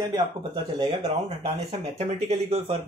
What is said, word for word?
भी आपको पता चलेगा। ग्राउंड हटाने से मैथमेटिकली कोई फर्क